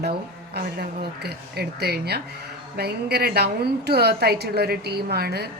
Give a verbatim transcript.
ഉണ്ടാവും അവരുടെ വർക്ക് എടുത്തു കഴിഞ്ഞാൽ. ഭയങ്കര ഡൗൺ ടു എർത്ത് ആയിട്ടുള്ളൊരു ടീമാണ്.